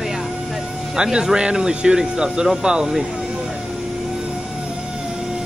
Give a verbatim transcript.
I'm just randomly shooting stuff, so don't follow me.